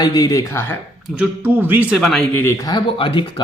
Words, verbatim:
बनाई गई रेखा है, जो टू वी से बनाई गई रेखा है वो अधिक